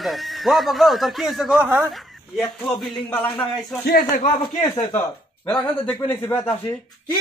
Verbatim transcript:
গো আপা গো তোর কি হইছে গো হ্যাঁ একটু বিল্ডিং বালাং না গাইছো কি হইছে গো আপা কি হইছে তোর মেলা খান তো দেখবে নাকি বেত আসি কি